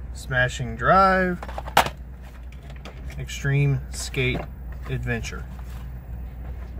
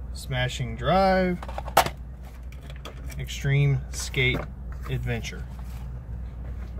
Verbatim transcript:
Smashing Drive, Extreme Skate Adventure.